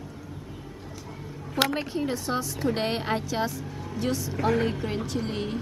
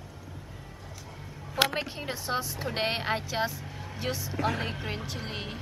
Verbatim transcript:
For making the sauce today, I just use only green chili.